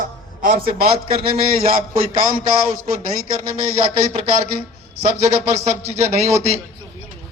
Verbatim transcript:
आपसे बात करने में या कोई काम का उसको नहीं करने में या कई प्रकार की सब जगह पर सब चीजें नहीं होती।